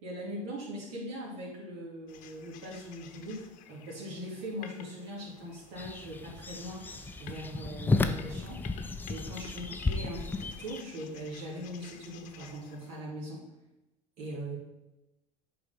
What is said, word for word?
Il y a la nuit blanche, mais ce qui est bien avec le, le pass du guidé, parce que je l'ai fait, moi je me souviens, j'étais en stage pas très loin vers euh, les champs, et quand je suis guidée un peu plus tôt, j'avais comme c'est toujours pour rentrer à la maison. Et euh,